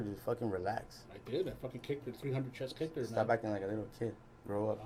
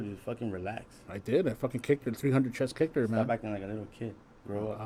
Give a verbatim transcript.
Just fucking relax. I did. I fucking kicked her. three hundred chest kicked her, man. Stop acting like a little kid. Grow up.